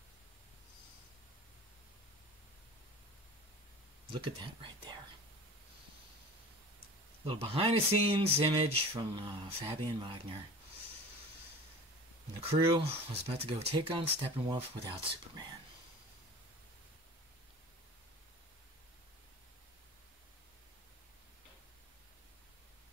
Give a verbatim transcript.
Look at that right there. Little behind-the-scenes image from uh, Fabian Wagner. And the crew was about to go take on Steppenwolf without Superman.